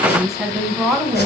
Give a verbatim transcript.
we said there's a lot of